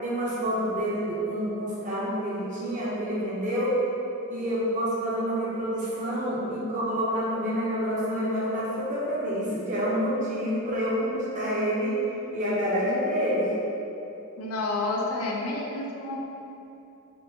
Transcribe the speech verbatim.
Tem umas fotos dele, um- uns carros que ele tinha, que ele vendeu, e eu posso fazer uma reprodução e colocar também na inauguração. Ele vai ficar super feliz. Já é um motivo para eu conquistar ele e a garagem dele. Nossa, é mesmo.